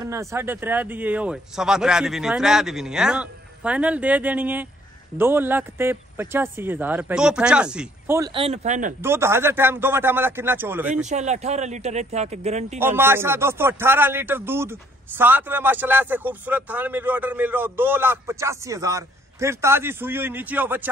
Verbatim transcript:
ना साढ़े त्रै दी होए सवा त्रै दी भी नहीं त्रै दी भी नहीं है फाइनल दे देनी है दो लाख ते पचासी हजार रुपए दो पचासी फुल एंड फाइनल दो हजार टाइम दो टाइम वाला कितना चोल है इंशाल्लाह अठारह लीटर इथे आके गारंटी और माशाल्लाह दोस्तों अठारह लीटर दूध साथ में माशाल्लाह से खूबसूरत थान में भी ऑर्डर मिल रहा हो दो लाख पचासी हजार फिर ताजी सुई हुई नीचे हो बच्चा